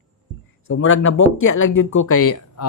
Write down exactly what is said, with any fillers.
So murag nabokya lang jud ko kay